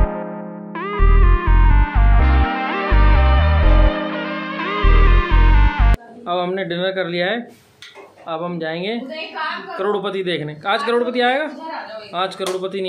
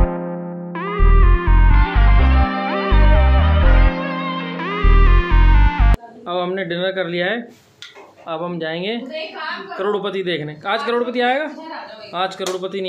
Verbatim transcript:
अब हमने डिनर कर लिया है, अब हम जाएंगे करोड़पति देखने। आज करोड़पति आएगा? आज करोड़पति नहीं